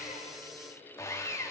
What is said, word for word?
(no speech)